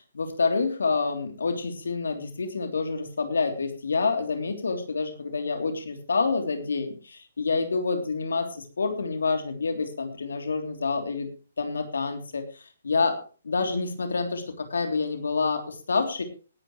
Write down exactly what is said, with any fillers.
Во-вторых, ам, очень сильно действительно тоже расслабляет. То есть я заметила, что даже когда я очень устала за день, и я иду вот заниматься спортом, неважно, бегать там, в тренажерный зал или там на танцы, я даже несмотря на то, что какая бы я ни была уставшей